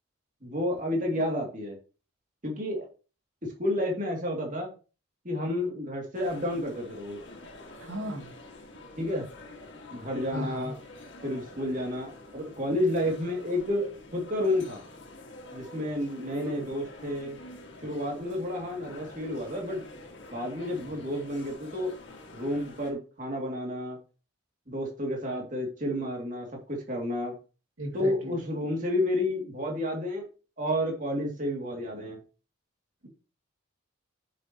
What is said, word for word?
वो अभी तक याद आती है, क्योंकि स्कूल लाइफ में ऐसा होता था कि हम घर से अप डाउन करते थे रोज। हाँ ठीक है, घर हाँ जाना, हाँ फिर स्कूल जाना। और कॉलेज लाइफ में एक खुद का रूम था जिसमें नए नए दोस्त थे। शुरुआत में तो थोड़ा हाँ नर्वस फील हुआ था, बट बाद में जब वो दोस्त बन गए थे तो रूम पर खाना बनाना, दोस्तों के साथ चिल मारना, सब कुछ करना। तो एग्जैक्टली। उस रूम से भी मेरी बहुत यादें हैं और कॉलेज से भी बहुत यादें हैं।